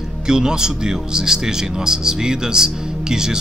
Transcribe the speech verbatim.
Que o nosso Deus esteja em nossas vidas, que Jesus